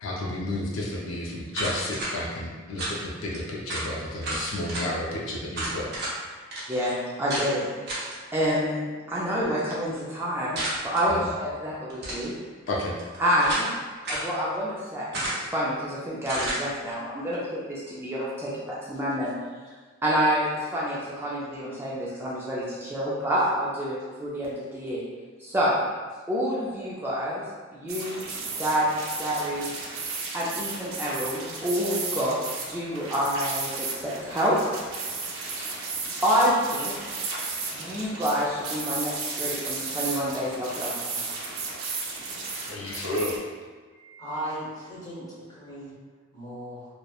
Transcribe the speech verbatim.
how can we move differently if we just sit back and look at the bigger picture rather than the small narrow picture that you've got? Yeah, I get it. Um, I know we're coming to time, but I was like that with you. Okay. And what I want to say, it's funny because I think Gary's left now. I'm going to put this to you, you'll have to take it back to the moment. And I, it's funny because I can't even believe I'm saying this because I'm just ready to chill, but I'll do it before the end of the year. So, all of you guys, you, Dad, Gary, and even Errol, all got Do I Expect Help? I think you guys should be my next group from twenty-one Days of Love. Are you sure? I couldn't agree more.